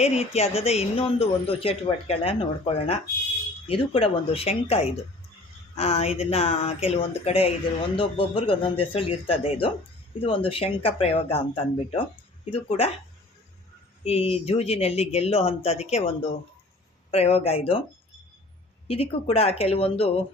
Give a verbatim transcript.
ಅದೇ ರೀತಿಯಾದ ಇನ್ನೊಂದು ಒಂದು ಚಟುವಟಿಕೆಗಳನ್ನು ನೋಡ್ಕೊಳ್ಳೋಣ. ಇದು ಕೂಡ ಒಂದು ಶಂಖ. ಇದು ಇದನ್ನು ಕೆಲವೊಂದು ಕಡೆ ಇದು ಒಂದೊಬ್ಬೊಬ್ಬರಿಗೆ ಒಂದೊಂದು ಹೆಸರು ಇರ್ತದೆ. ಇದು ಇದು ಒಂದು ಶಂಖ ಪ್ರಯೋಗ ಅಂತ ಅಂದ್ಬಿಟ್ಟು ಇದು ಕೂಡ ಈ ಜೂಜಿನಲ್ಲಿ ಗೆಲ್ಲೋ ಅಂಥದಕ್ಕೆ ಒಂದು ಪ್ರಯೋಗ. ಇದು ಇದಕ್ಕೂ ಕೂಡ ಕೆಲವೊಂದು